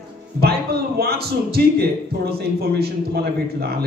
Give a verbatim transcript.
Bible वाचून ठीक आहे थोडंसं इन्फॉर्मेशन तुम्हाला भेटलं